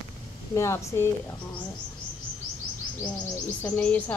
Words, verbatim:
मैं आपसे इस समय ये